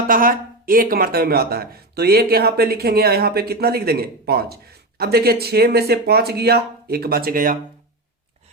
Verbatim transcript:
आता है, एक मर्तबे में आता है, तो एक यहाँ पे लिखेंगे, यहाँ पे कितना लिख देंगे, पांच। अब देखिए छह में से पांच गया, एक बच गया,